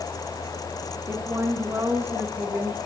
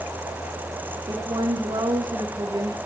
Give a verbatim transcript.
If one dwells in a prison,